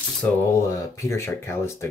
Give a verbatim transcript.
So old uh, Peter Sharkalis, the